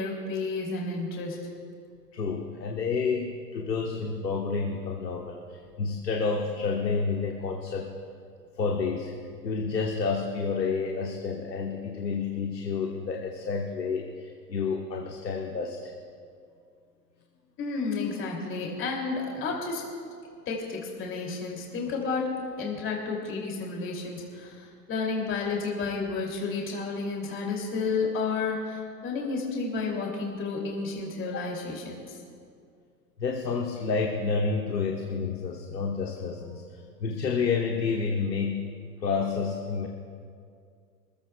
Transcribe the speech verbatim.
pace and interest. True, and A I tutors will probably become normal. Instead of struggling with a concept for days, you will just ask your A I assistant and it will teach you the exact way you understand best. Mm, exactly. And not just text explanations. Think about interactive three D simulations, learning biology by virtually traveling inside a cell, or learning history by walking through ancient civilizations. That sounds like learning through experiences, not just lessons. Virtual reality will make classes